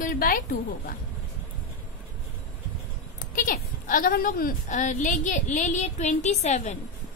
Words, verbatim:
Twelve by two होगा। ठीक है, अगर हम लोग ले ले लिए ट्वेंटी सेवन